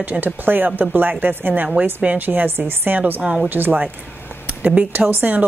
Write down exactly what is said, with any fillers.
And to play up the black that's in that waistband, she has these sandals on, which is like the big toe sandals.